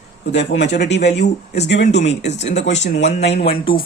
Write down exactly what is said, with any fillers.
So therefore maturity value is given to me. It's in the question one nine one two